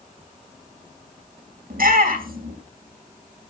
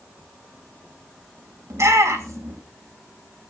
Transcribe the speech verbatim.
Death!